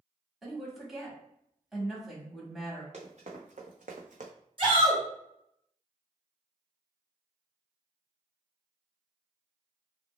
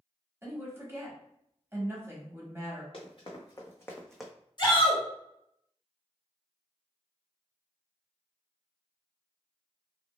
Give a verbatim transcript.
then he would forget, and nothing would matter.